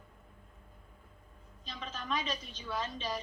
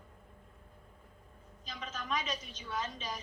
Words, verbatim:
Yang pertama ada tujuan dari